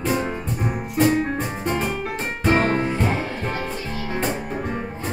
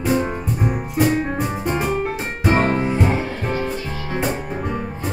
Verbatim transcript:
(no speech)